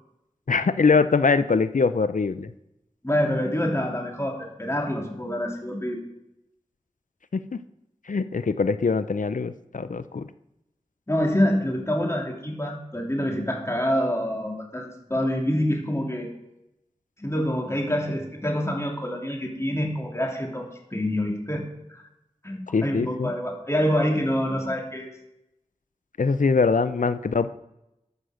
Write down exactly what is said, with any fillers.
Y luego tomar el colectivo fue horrible. Bueno, el colectivo estaba está mejor, esperarlo supongo que habrá sido horrible. Es que el colectivo no tenía luz, estaba todo oscuro. No, decía lo que está bueno de Arequipa, pero entiendo que si estás cagado o estás todavía en bici, que es como que siento como que hay calles, esta cosa medio colonial que tiene, es como que da cierto misterio, ¿viste? Sí, Hay un sí, poco sí. algo, hay algo ahí que no, no sabes qué es. Eso sí es verdad, más que todo